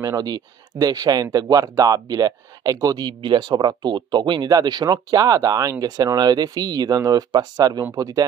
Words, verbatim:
meno di decente, guardabile e godibile soprattutto. Quindi dateci un'occhiata, anche se non avete figli, tanto per passarvi un po' di tempo